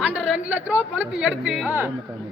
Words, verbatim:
அந்த ரெண்டு லட்ச ரூபாய் பணத்தை எடுத்து